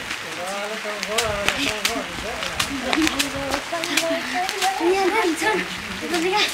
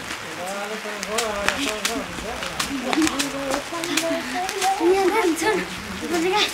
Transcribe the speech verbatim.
Iya, kan?